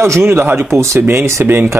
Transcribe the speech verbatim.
O Júnior da Rádio Povo C B N, C B N